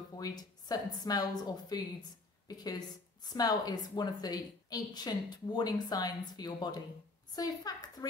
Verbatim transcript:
avoid certain smells or foods, because smell is one of the ancient warning signs for your body. So fact three